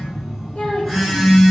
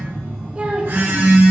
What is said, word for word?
Yeah, like